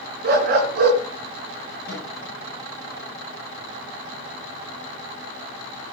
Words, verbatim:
(no speech)